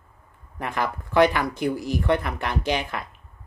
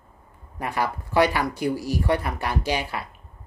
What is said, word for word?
นะครับค่อยทำ คิว อี ค่อยทำการแก้ไข